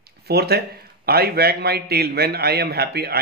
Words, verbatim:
Fourth है आई वैग माई tell when I am happy.